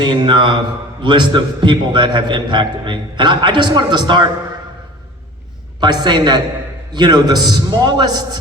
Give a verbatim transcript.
Uh, list of people that have impacted me. And I, I just wanted to start by saying that, you know, the smallest